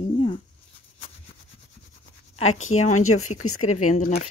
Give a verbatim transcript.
Aqui é onde eu fico escrevendo na frente.